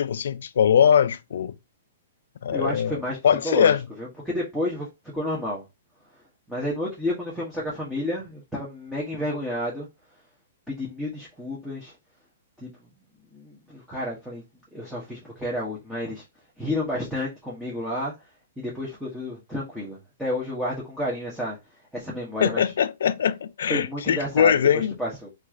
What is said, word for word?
assim, psicológico? Eu é, acho que foi mais psicológico, viu? Porque depois ficou normal. Mas aí no outro dia, quando eu fui almoçar com a família, eu tava mega envergonhado, pedi mil desculpas, tipo, cara, falei, eu só fiz porque era útil, mas eles riram bastante comigo lá e depois ficou tudo tranquilo. Até hoje eu guardo com carinho essa, essa memória, mas foi muito engraçado depois que passou.